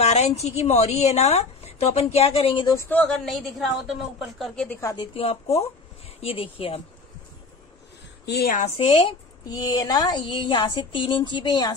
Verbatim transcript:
बारह इंची की मोरी है ना, तो अपन क्या करेंगे दोस्तों, अगर नहीं दिख रहा हो तो मैं ऊपर करके दिखा देती हूँ आपको। ये देखिए अब ये यहाँ से ये ना ये यहाँ से तीन इंची पे यहाँ